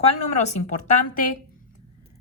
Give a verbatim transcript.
¿Cuál número es importante?